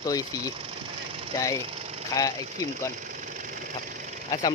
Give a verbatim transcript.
ตัวสีใจคาไอคิมก่อนครับ